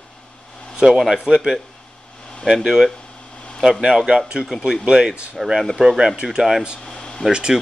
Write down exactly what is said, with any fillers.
So when I flip it and do it, I've now got two complete blades. I ran the program two times. There's two